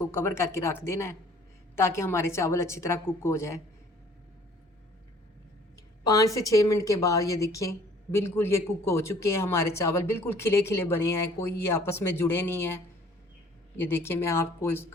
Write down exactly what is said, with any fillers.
को कवर करके रख देना है ताकि हमारे चावल अच्छी तरह कुक हो जाए। पाँच से छः मिनट के बाद ये देखें बिल्कुल ये कुक हो चुके हैं हमारे चावल, बिल्कुल खिले खिले बने हैं, कोई ये आपस में जुड़े नहीं हैं। ये देखिए मैं आपको